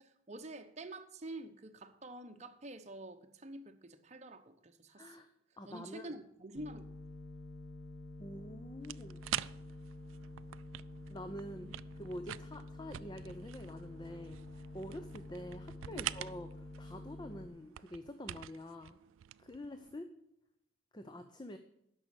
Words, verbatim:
어제 때마침 그 갔던 카페에서 그 찻잎을 그 이제 팔더라고. 그래서 샀어. 아 너는 최근에 나는 엄청난 오. 나는 그 뭐지 차, 차 이야기를 생각이 나는데 어렸을 때 학교에서 다도라는 그게 있었단 말이야. 클래스? 그래서 아침에